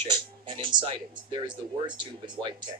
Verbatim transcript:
shape, and inside it, there is the word tube in white text.